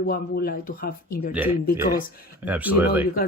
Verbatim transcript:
one would like to have in their yeah, team because yeah, absolutely. You know, you got